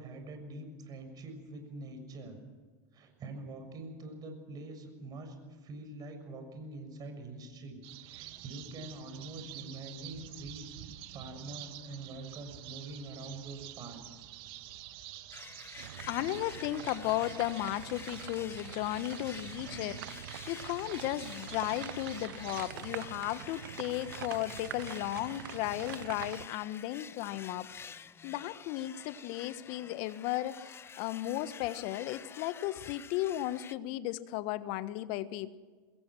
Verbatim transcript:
had a deep friendship with nature, and walking through the place must feel like walking inside history. You can almost imagine priests, farmers, and workers moving around those paths. Another thing about the Machu Picchu is the journey to reach it. You can't just drive to the top. You have to take or take a long trail ride and then climb up. That makes the place feel ever uh, more special. It's like the city wants to be discovered only by people.